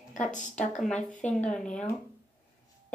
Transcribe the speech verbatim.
got stuck in my fingernail.